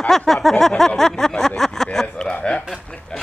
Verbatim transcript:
Hat Spaß drauf, glaube ich, bei sechzig P S oder ja?